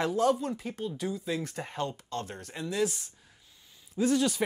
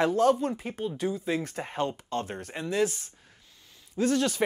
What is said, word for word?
I love when people do things to help others, and this, this is just